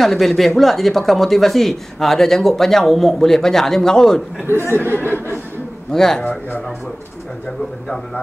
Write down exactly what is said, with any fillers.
Lebih-lebih pula jadi pakar motivasi. Ha, ada janggut panjang, umur boleh panjang. Ni mengarut. Okey. Ya, ya rambut yang janggut panjang